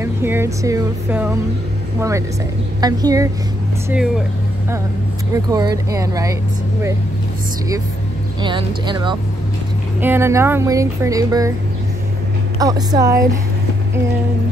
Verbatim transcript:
I'm here to film, what am I just saying? I'm here to um, record and write with Steve and Annabelle. And now I'm waiting for an Uber outside and